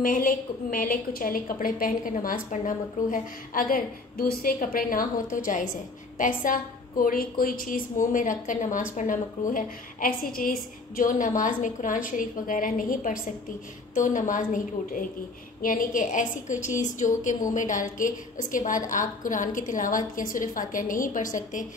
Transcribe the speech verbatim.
मैले मैले कुचैले कपड़े पहनकर नमाज पढ़ना मकरूह है, अगर दूसरे कपड़े ना हो तो जायज़ है। पैसा कोड़ी कोई चीज़ मुंह में रखकर नमाज पढ़ना मकरूह है। ऐसी चीज़ जो नमाज में कुरान शरीफ वगैरह नहीं पढ़ सकती तो नमाज नहीं टूटेगी। यानी कि ऐसी कोई चीज़ जो कि मुंह में डाल के उसके बाद आप कुरान की तिलावत या सूरह फातिहा नहीं पढ़ सकते